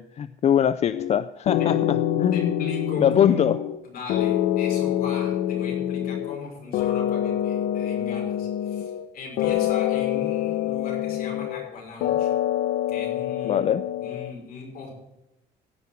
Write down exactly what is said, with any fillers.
Qué buena fiesta. Te, te explico Me cómo. apunto. Dale, eso va. Te voy a explicar cómo funciona para que te, te den ganas. Empieza en un lugar que se llama Aqua Lounge, que es un, Vale. un, un